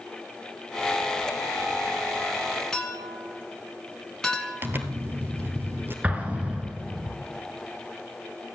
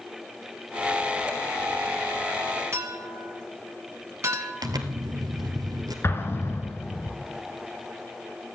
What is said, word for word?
(no speech)